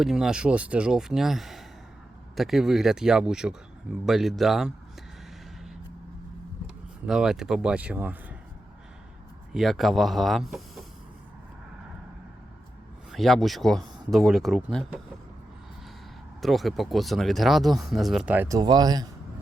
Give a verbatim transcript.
Сьогодні у нас шосте жовтня. Такий вигляд яблучок Беліда. Давайте побачимо, яка вага. Яблучко доволі крупне. Трохи покоцано від граду, не звертайте уваги.